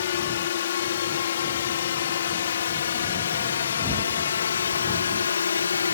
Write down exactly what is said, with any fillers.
(no speech)